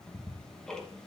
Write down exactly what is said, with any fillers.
(no speech)